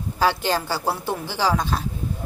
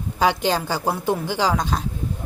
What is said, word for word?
ปลาแกมกับกวางตุ้งคือเก่านะคะ